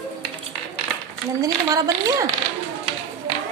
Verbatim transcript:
नंदिनी तुम्हारा बन गया?